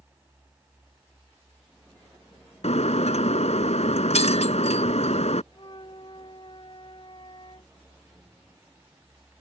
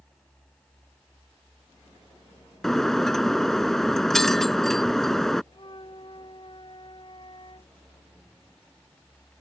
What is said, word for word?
(no speech)